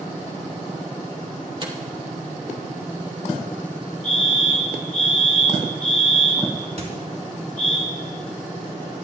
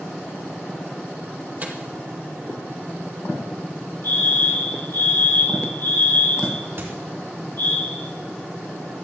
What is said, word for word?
(no speech)